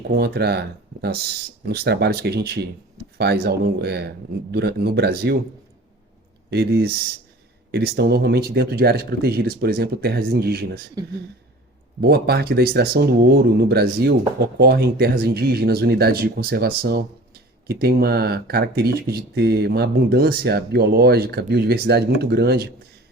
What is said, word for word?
encontra nas, nos trabalhos que a gente faz ao longo, é, durante, no Brasil, eles, eles estão normalmente dentro de áreas protegidas, por exemplo, terras indígenas. Uhum. Boa parte da extração do ouro no Brasil ocorre em terras indígenas, unidades de conservação, que tem uma característica de ter uma abundância biológica, biodiversidade muito grande.